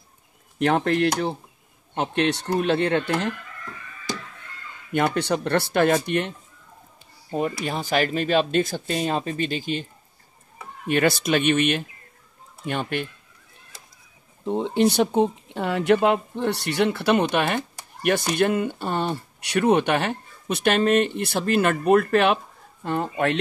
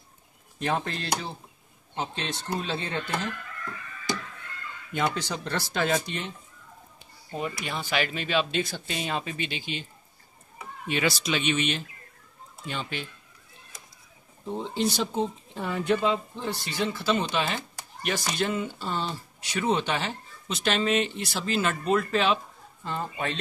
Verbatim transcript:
यहाँ पे ये जो आपके स्क्रू लगे रहते हैं, यहाँ पे सब रस्ट आ जाती है। और यहाँ साइड में भी आप देख सकते हैं, यहाँ पे भी देखिए ये रस्ट लगी हुई है यहाँ पे। तो इन सब को जब आप सीज़न ख़त्म होता है या सीज़न शुरू होता है उस टाइम में ये सभी नट बोल्ट पे आप ऑयलिंग